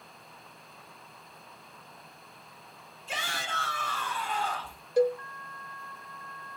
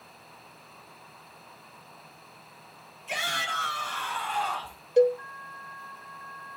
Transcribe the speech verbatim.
Get off!